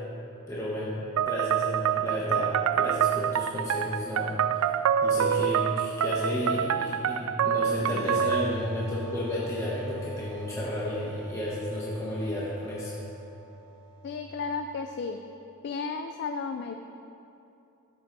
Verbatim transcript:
Pero bueno, gracias, Emma, la verdad, gracias por tus consejos. No, no sé qué, qué hacer y, y- y no sé, tal vez en algún momento vuelva a tirarme porque tengo mucha rabia y, y a veces no sé cómo lidiar con eso. Sí, claro que sí. Piénsalo,